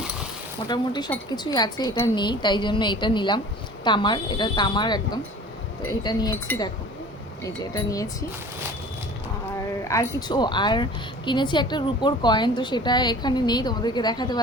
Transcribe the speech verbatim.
মোটামুটি সব কিছুই আছে, এটা নেই তাই জন্য এটা নিলাম। তামার, এটা তামার একদম। তো এটা নিয়েছি, দেখো এই যে এটা নিয়েছি। আর আর কিছু আর কিনেছি একটা রুপোর কয়েন, তো সেটা এখানে নেই, তোমাদেরকে দেখাতে